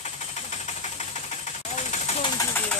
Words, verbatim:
Oh, it's going to be